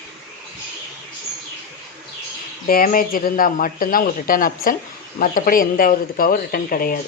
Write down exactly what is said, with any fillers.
Damage இருந்தால் மட்டும்தான் உங்களுக்கு ரிட்டர்ன் ஆப்ஷன், மற்றபடி எந்த ஒரு இதுக்காகவும் ரிட்டர்ன் கிடையாது.